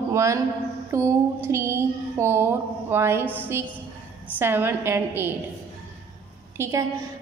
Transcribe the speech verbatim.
one, two, three, four, five, six, seven and eight. ठीक है,